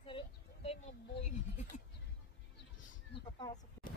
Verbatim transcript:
Ay, maboy. Nakapasok.